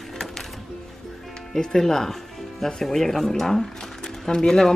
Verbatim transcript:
Esta es la, la cebolla granulada. También le vamos